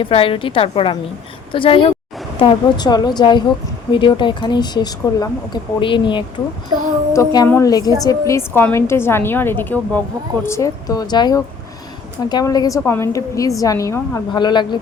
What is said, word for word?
Priority, তারপর আমি। তো যাই হোক, তারপর চলো যাই হোক ভিডিওটা এখানেই শেষ করলাম, ওকে পড়িয়ে নিয়ে একটু। তো কেমন লেগেছে প্লিজ কমেন্টে জানিও। আর এদিকেও বক বক করছে। তো যাই হোক কেমন লেগেছে কমেন্টে প্লিজ জানিও। আর ভালো লাগলে